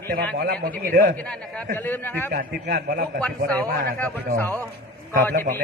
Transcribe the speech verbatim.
แต่ว่าหมอลำบ่มีเด้อติดการติดงานหมอลำทุกวันเสาร์นะครับวันเสาร์ก็จะมี